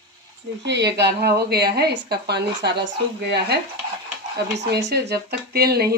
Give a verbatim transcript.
देखिए ये गाढ़ा हो गया है, इसका पानी सारा सूख गया है। अब इसमें से जब तक तेल नहीं